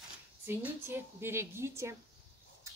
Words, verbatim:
Цените, берегите.